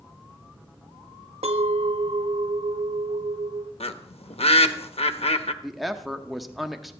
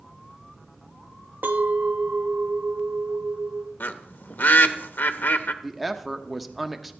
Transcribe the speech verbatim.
The effort was unexpected.